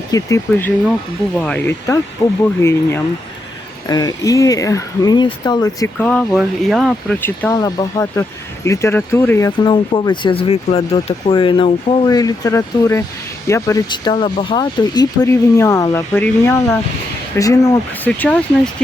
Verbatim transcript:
Які типи жінок бувають, так, по богиням. І мені стало цікаво, я прочитала багато літератури, як науковець, я звикла до такої наукової літератури. Я перечитала багато і порівняла, порівняла жінок сучасності